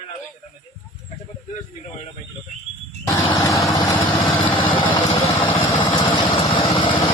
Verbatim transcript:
(no speech)